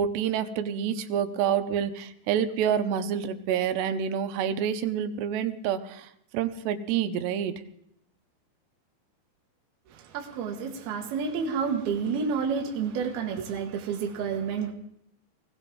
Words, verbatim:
Protein after each workout will help your muscle repair, and you know hydration will prevent uh, from fatigue, right? Of course, it's fascinating how daily knowledge interconnects like the physical, mental